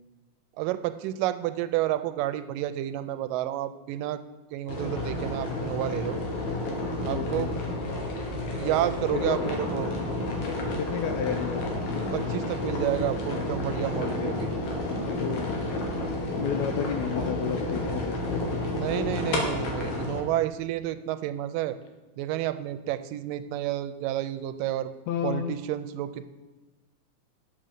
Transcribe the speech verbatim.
अगर पच्चीस लाख बजट है और आपको गाड़ी बढ़िया चाहिए ना, मैं बता रहा हूँ, आप बिना कहीं उधर उधर देखे ना आप इनोवा ले लो। आपको याद करोगे आप मेरे को। कितने का रहेगा? पच्चीस तक मिल जाएगा आपको, एकदम बढ़िया मॉडल है अभी। नहीं नहीं नहीं नहीं इनोवा इसीलिए तो इतना फेमस है। देखा नहीं आपने, टैक्सीज में इतना ज़्यादा यूज़ होता है और हाँ। पॉलिटिशियंस लोग